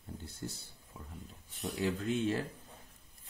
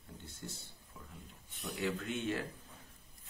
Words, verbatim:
and this is four hundred. So every year